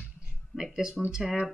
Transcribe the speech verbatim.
make this one tab.